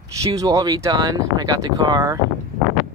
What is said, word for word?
Shoes were already done when I got the car.